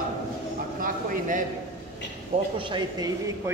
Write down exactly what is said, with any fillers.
A kako i ne bi, pokušajte i vi koji